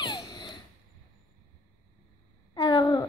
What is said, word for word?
Alors,